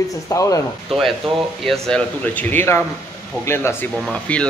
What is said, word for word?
sestavljeno. To je to, jaz zdaj tule čiliram, pogledala si bomo film